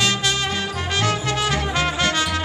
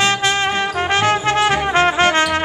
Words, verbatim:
(no speech)